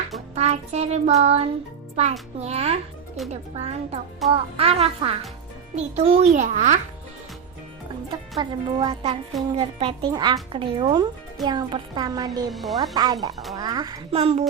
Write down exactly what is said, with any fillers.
Kota Cirebon, tepatnya di depan toko Arafah. Ditunggu ya. Untuk perbuatan finger painting akuarium, yang pertama dibuat adalah membuat